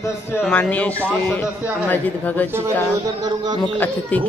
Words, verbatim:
माननीय श्री अमरजीत भगत जी का मुख्य अतिथि